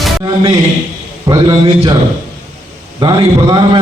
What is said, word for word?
ప్రజలు అందించారు. దానికి ప్రధానమైన